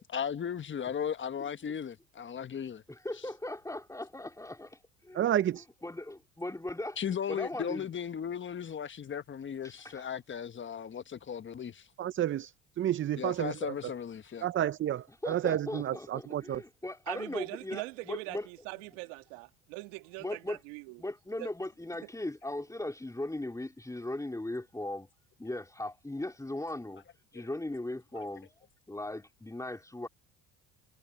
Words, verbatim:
I agree with you. I don't. I don't like it either. I don't like it either. I don't like it. But, but, but that, she's only but that the only is... thing. The only reason why she's there for me is to act as uh, what's it called, relief. Fan service. To me, she's a yeah, fan service. Fan service and relief. Yeah. That's how I see her. I don't say anything as as much of. I mean, but it doesn't, it doesn't take away that but, he's serving peasants. Doesn't take. It doesn't but, take but, that to you. But no, no. But in her case, I would say that she's running away. She's running away from yes, half. Yes, season one. No, she's running away from like the knights who. Are